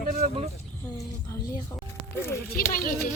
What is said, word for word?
ভাঙলিয়ে খাও ঠিক ভাঙিয়েছে